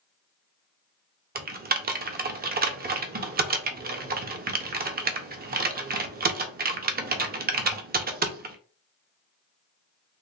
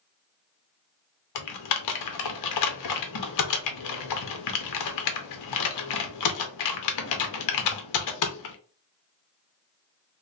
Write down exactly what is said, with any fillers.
(no speech)